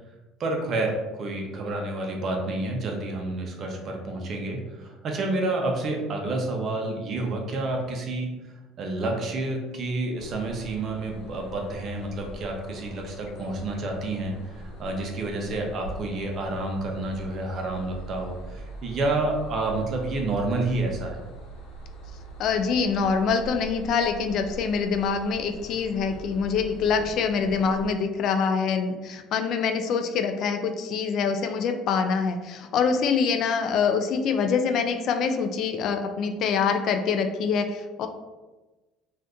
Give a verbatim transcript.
पर ख़ैर कोई घबराने वाली बात नहीं है, जल्दी हम निष्कर्ष पर पहुँचेंगे। अच्छा मेरा आपसे अगला सवाल ये होगा क्या आप किसी लक्ष्य की समय सीमा में ब बद्ध हैं? मतलब कि आप किसी लक्ष्य तक पहुँचना चाहती हैं अ, जिसकी वजह से आपको ये आराम करना जो है हराम लगता हो या अ, मतलब ये नॉर्मल ही ऐसा है? अ, जी, नॉर्मल तो नहीं था लेकिन जब से मेरे दिमाग में एक चीज़ है कि मुझे एक लक्ष्य मेरे दिमाग में दिख रहा है, मन में मैंने सोच के रखा है कुछ चीज़ है उसे मुझे पाना है और उसी लिए ना अ, उसी की वजह से मैंने एक समय सूची अ, अपनी तैयार करके रखी है औ